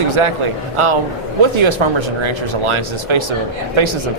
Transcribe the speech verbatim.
Exactly. Um, with the U S Farmers and Ranchers Alliance, it faces, faces a